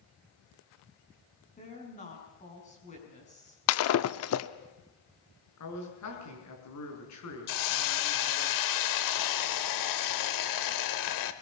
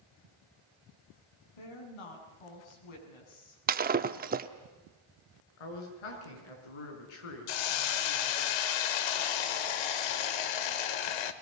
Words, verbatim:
Bear not false witness. I was hacking at the root of a tree when I